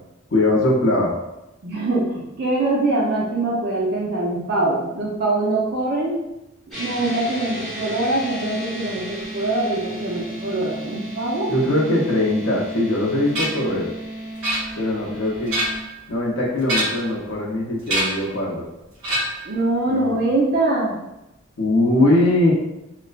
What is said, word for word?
Cuidado soplado. ¿Qué velocidad máxima puede alcanzar un pavo? Los pavos no corren noventa kilómetros por hora, noventa kilómetros por hora, veinte kilómetros por hora. ¿Un pavo? Yo creo que treinta, sí, yo los he visto correr, pero no creo que noventa kilómetros no corren ni siquiera un leopardo. No, noventa. Uy.